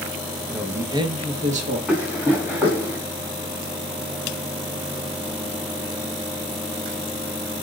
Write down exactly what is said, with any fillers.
Unendliches Wort.